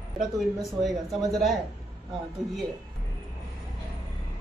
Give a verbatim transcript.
बेटा तू इनमें सोएगा, समझ रहा है? हाँ तो ये